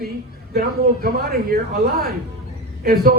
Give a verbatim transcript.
that I'm going to come out of here alive. And so